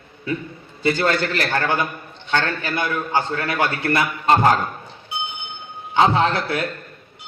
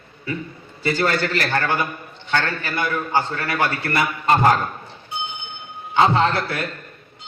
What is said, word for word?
ചേച്ചി വായിച്ചിട്ടില്ലേ ഹരവധം? ഹരൻ എന്ന ഒരു അസുരനെ വധിക്കുന്ന ആ ഭാഗം. ആ ഭാഗത്ത്